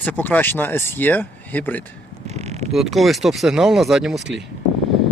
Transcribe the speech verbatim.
Це покращена ес і гібрид. Додатковий стоп-сигнал на задньому склі.